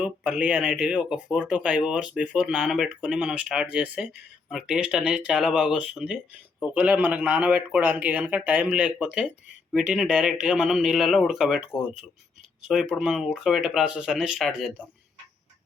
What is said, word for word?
పల్లి అనేటివి ఒక four to five hours before నానబెట్టుకొని మనం స్టార్ట్ చేస్తే మనకు టేస్ట్ అనేది చాలా బాగా వస్తుంది. ఒకవేళ మనకు నానబెట్టుకోవడానికి కనుక టైం లేకపోతే వీటిని డైరెక్ట్గా మనం నీళ్ళల్లో ఉడకబెట్టుకోవచ్చు. సో ఇప్పుడు మనం ఉడకబెట్టే ప్రాసెస్ అనేది స్టార్ట్ చేద్దాం.